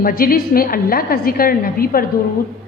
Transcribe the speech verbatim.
मजलिस में अल्लाह का जिक्र, नबी पर दुरूद